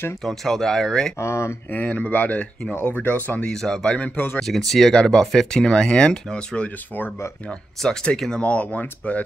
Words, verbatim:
Don't tell the I R A. Um, and I'm about to, you know, overdose on these uh, vitamin pills. Right, as you can see, I got about fifteen in my hand. No, it's really just four, but you know, it sucks taking them all at once. But